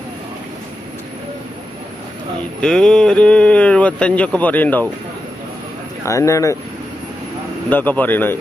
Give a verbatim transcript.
ഇത് ഒരു എഴുപത്തഞ്ചൊക്കെ പറയുണ്ടാവും. അതന്നെയാണ് ഇതൊക്കെ പറയണത്.